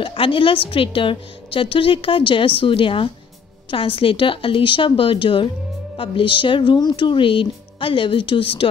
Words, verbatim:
and illustrator Chaturika Jayasuriya, translator Alicia Berger, publisher Room to Read, a level two story.